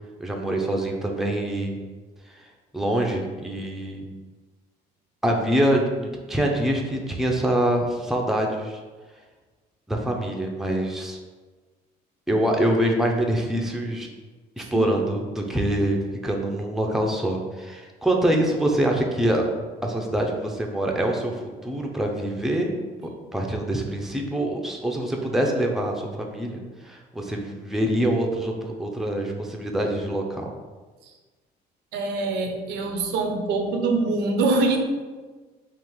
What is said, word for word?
Eu já morei sozinho também e longe e havia tinha dias que tinha essa saudade da família, mas eu, a- eu vejo mais benefícios explorando do que ficando num local só. Quanto a isso, você acha que a, a sociedade que você mora é o seu futuro para viver, partindo desse princípio, ou, ou se você pudesse levar a sua família, você veria outras, outras possibilidades de local? É, eu sou um pouco do mundo